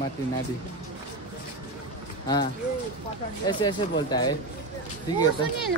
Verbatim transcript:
माती नादी हाँ ऐसे ऐसे बोलता है ठीक है तो